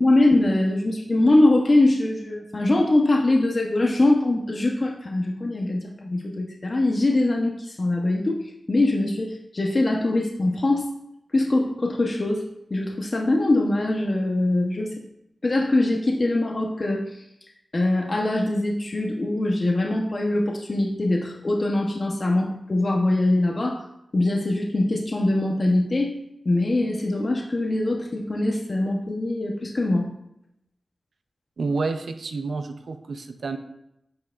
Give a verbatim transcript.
Moi-même, heu, je me suis dit: «Moi, marocaine, je je enfin, j'entends parler de cette voilà, j'entends je con enfin, je connais Agadir par des photos et cetera et j'ai des amis qui sont là-bas et tout, mais je me suis j'ai fait la touriste en France plus qu'au qu'autre chose et je trouve ça vraiment dommage, heu, je sais peut-être que j'ai quitté le Maroc, heu heu, à l'âge des études où j'ai vraiment pas eu l'opportunité d'être autonome financièrement pour pouvoir voyager là-bas ou bien c'est juste une question de mentalité, mais c'est dommage que les autres, ils connaissent mon pays, heu, plus que moi. Ouais, effectivement, je trouve que c'est un